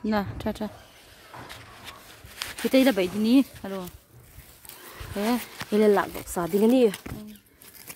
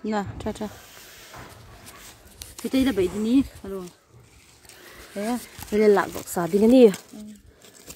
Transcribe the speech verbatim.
ल Tata kita ila bay dini halo eh ila lagok sa di gani